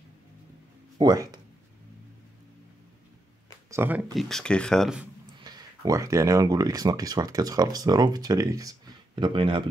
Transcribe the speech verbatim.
واحد صافي. إكس كيخالف واحد، يعني غنقولو إكس ناقص واحد كتخالف زيرو، بالتالي إكس إلا بغيناها